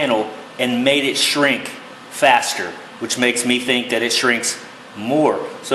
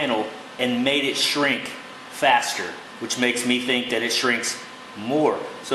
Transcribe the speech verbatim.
and made it shrink faster, which makes me think that it shrinks more. So